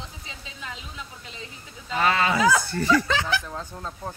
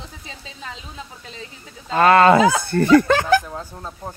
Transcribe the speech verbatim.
No se siente en la luna porque le dijiste que estaba... Ah, sí. Se va a hacer una pose.